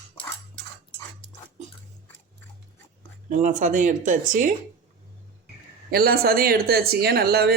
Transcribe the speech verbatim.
எல்லாம் சதையும் எடுத்தாச்சு எல்லாம் சதையும் எடுத்தாச்சுங்க. நல்லாவே